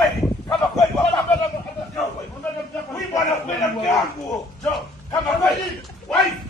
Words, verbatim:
Kama kweli wapaka. Wewe bwana kwenda mke wangu. Kama kweli wife